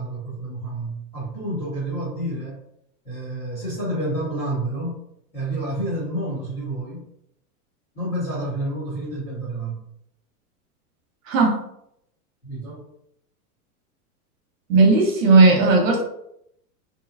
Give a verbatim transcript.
da proprio Muhammad, al punto che arrivò a dire eh, se state piantando un albero e arriva la fine del mondo su di voi, non pensate alla fine del mondo, finite di piantare l'albero. Ah. Capito? Bellissimo. E allora,